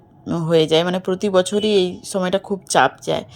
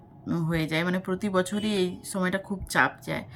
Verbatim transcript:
হয়ে যায়, মানে প্রতি বছরই এই সময়টা খুব চাপ যায়।